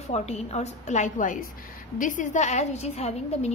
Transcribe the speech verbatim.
fourteen or likewise. This is the age which is having the minimum